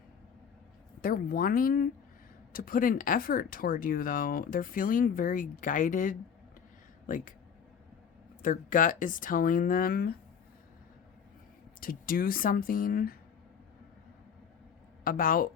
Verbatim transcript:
They're wanting to put an effort toward you, though. They're feeling very guided. Like, their gut is telling them to do something about